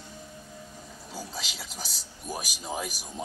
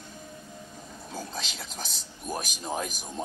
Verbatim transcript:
門が開きます。わしの合図を